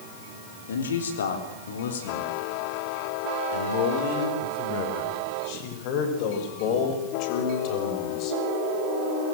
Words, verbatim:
Then she stopped and listened, and rolling with the river, she heard those bold, true tones.